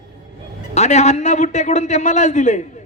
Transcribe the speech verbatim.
आणि अण्णा बुट्टेकडून ते मलाच दिले.